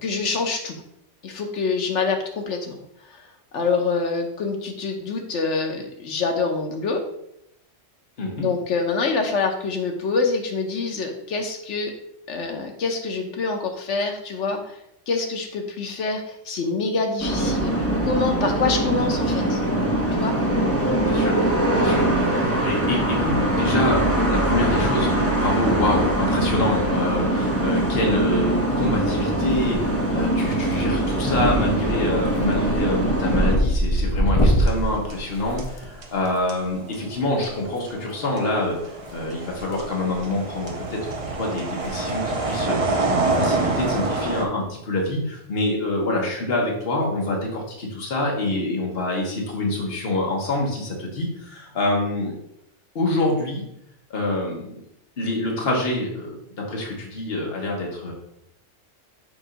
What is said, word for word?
que je change tout. Il faut que je m'adapte complètement. Alors, heu, comme tu te doutes, heu, j'adore mon boulot. Mmh. Donc, heu, maintenant il va falloir que je me pose et que je me dise: «Qu'est-ce que, heu, qu'est-ce que je peux encore faire?» Tu vois? «Qu'est-ce que je peux plus faire? C'est méga difficile. Comment par quoi je commence en fait?» Tu vois? Bien sûr, bien sûr. Et et et déjà, la première des choses, bravo, waouh, impressionnant, heu heu, quelle, heu, combativité, heu, tu tu gères tout ça malgré, heu, malgré, heu, ta maladie, c'est c'est vraiment extrêmement impressionnant. Hem, effectivement, je comprends ce que tu ressens là, heu heu, il va falloir quand même un moment prendre peut-être pour toi des des décisions qui puissent, heu, faciliter, simplifier un un petit peu la vie. Mais, heu, voilà, je suis là avec toi, on va décortiquer tout ça et et on va essayer de trouver une solution, heu, ensemble si ça te dit. Hem, aujourd'hui, hem, les le trajet, heu, d'après ce que tu dis, heu, a l'air d'être,